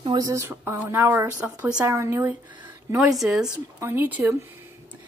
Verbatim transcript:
noises, uh, an hour of police siren noises on YouTube.